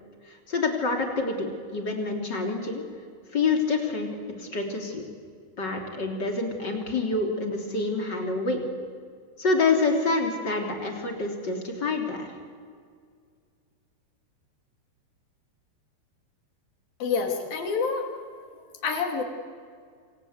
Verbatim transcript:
So the productivity, even when challenging, feels different, it stretches you, but it doesn't empty you in the same hollow way. So there's a sense that the effort is justified there. Yes, and you know, I have